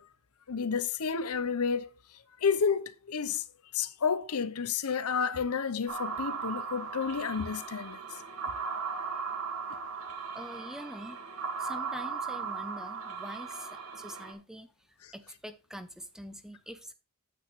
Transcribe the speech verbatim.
be the same everywhere. Isn't it's okay to save our energy for people who truly understand us? Uh, you know, sometimes I wonder why s- society expect consistency if